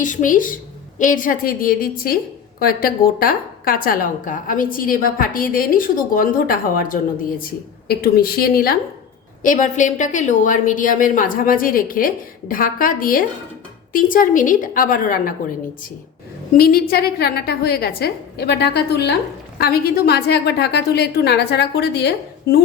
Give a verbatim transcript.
কিশমিশ, এর সাথে দিয়ে দিচ্ছি কয়েকটা গোটা কাঁচা লঙ্কা। আমি চিড়ে বা ফাটিয়ে দেইনি, শুধু গন্ধটা হওয়ার জন্য দিয়েছি। একটু মিশিয়ে নিলাম। এবার ফ্লেমটাকে লো আর মিডিয়ামের মাঝামাঝি রেখে ঢাকা দিয়ে তিন চার মিনিট আবারও রান্না করে নিচ্ছি। মিনিট চারেক রান্নাটা হয়ে গেছে, এবার ঢাকা তুললাম। আমি কিন্তু মাঝে একবার ঢাকা তুলে একটু নাড়াচাড়া করে দিয়ে নুন